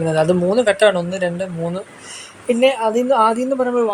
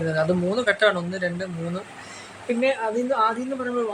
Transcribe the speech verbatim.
അത് മൂന്ന് ഘട്ടമാണ്, ഒന്ന് രണ്ട് മൂന്ന്. പിന്നെ അതിൽ നിന്ന് ആദ്യം എന്ന് പറയുമ്പോൾ